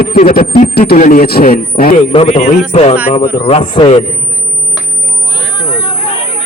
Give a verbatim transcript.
ব্যক্তিগত তৃপ্তি তুলে নিয়েছেন মোহাম্মদ রিপন, মোহাম্মদ রাসেল।